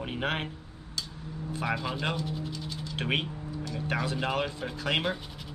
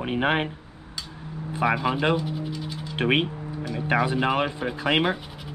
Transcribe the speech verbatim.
twenty-nine, five hundo, three, and a thousand dollars for the claimer.